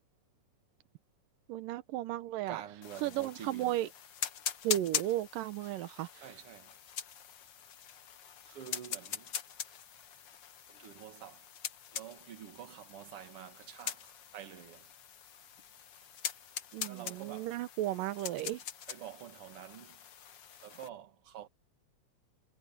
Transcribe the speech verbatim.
อุ๊ย น่ากลัวมากเลยอกะ ลางเมือคงือโโดฮนจิขโมย มินห์ โอ้โฮ กลางเมืองเลยเหรอคะ? ใช่ ๆ คือเหมือน ผมถือโทรศัพท์ แล้วอยู่ ๆ ก็ขับมอไซค์มากระชากไปเลยอะ อืแล้วเราก็แบม บ น่ากลัวมากเลย ไปบอกคนแถวนั้น แล้วก็เขา